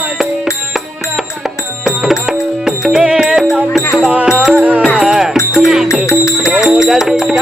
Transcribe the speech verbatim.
ஏ நம்பா இது சோதனை